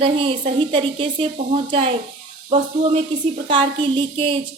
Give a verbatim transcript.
रहें, सही तरीके से पहुंच जाए, वस्तुओं में किसी प्रकार की लीकेज